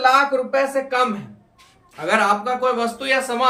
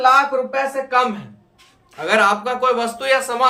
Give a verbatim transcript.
लाख रुपए से कम है। अगर आपका कोई वस्तु या सामान